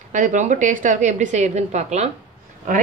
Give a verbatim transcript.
அது ரொம்ப டேஸ்டா இருக்கும். எப்படி செய்யறதுன்னு பார்க்கலாம்.